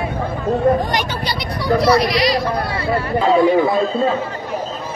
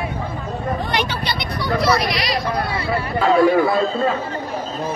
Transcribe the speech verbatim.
lấy tông chân cái thôn chơi nè.